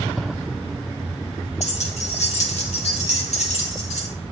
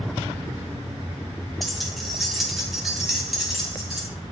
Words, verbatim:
(no speech)